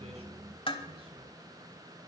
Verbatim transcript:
(no speech)